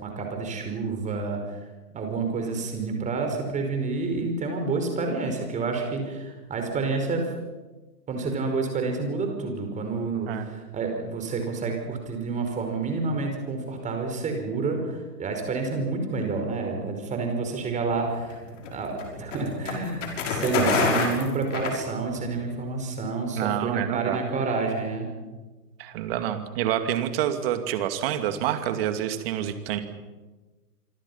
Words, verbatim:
uma capa de chuva, alguma coisa assim para se prevenir e ter uma boa experiência, que eu acho que a experiência, quando você tem uma boa experiência, muda tudo. Quando é. você consegue curtir de uma forma minimamente confortável e segura, a experiência é muito melhor, né? É diferente de você chegar lá sem nenhuma preparação, sem nenhuma informação, só foi na cara e na coragem, né? Ainda não. E lá tem muitas ativações das marcas e às vezes tem uns itens